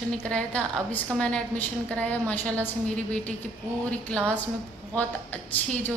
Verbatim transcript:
नहीं कराया था, अब इसका मैंने एडमिशन कराया। माशाल्लाह से मेरी बेटी की पूरी क्लास में बहुत अच्छी जो